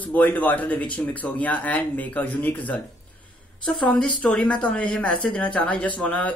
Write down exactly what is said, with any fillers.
Boiled water ਦੇ ਵਿੱਚ ਹੀ mix ਹੋ ਗਈਆਂ and make a unique result. So from this story ਮੈਂ ਤੁਹਾਨੂੰ ਇਹ ਮੈਸੇਜ ਦੇਣਾ ਚਾਹਨਾ, ਜਸਟ ਵਾਂਟ